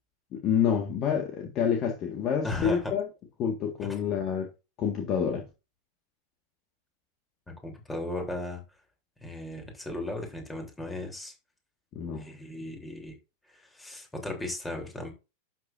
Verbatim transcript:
No, va, te alejaste. Va cerca junto con la computadora. La computadora, eh, el celular definitivamente no es. No. Y otra pista, ¿verdad?